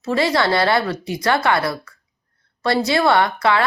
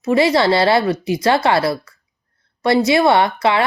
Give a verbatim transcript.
पुढे जाणारा वृत्तीचा कारक. पण जेव्हा काळा